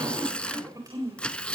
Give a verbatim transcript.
(no speech)